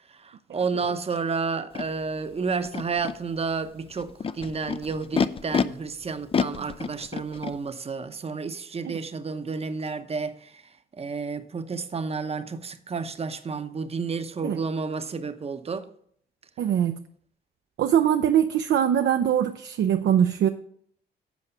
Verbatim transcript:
Ondan sonra e, üniversite hayatımda birçok dinden, Yahudilikten, Hristiyanlıktan arkadaşlarımın olması, sonra İsviçre'de yaşadığım dönemlerde e, protestanlarla çok sık karşılaşmam bu dinleri Evet, sorgulamama sebep oldu. evet. O zaman demek ki şu anda ben doğru kişiyle konuşuyorum.